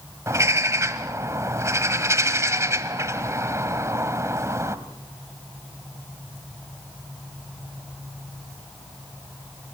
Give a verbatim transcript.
(no speech)